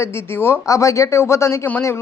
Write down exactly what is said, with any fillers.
દીધી હો. આ ભાઈ ગેટે ઉભા હતા ને કે મને